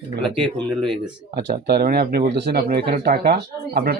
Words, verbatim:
এগুলা কে কম লয়ে গেছে। আচ্ছা, তার মানে আপনি বলতেছেন আপনার এখানে টাকা আপনার